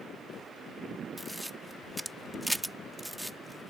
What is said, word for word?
(no speech)